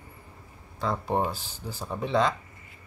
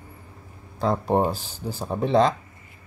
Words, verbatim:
Tapos, doon sa kabila,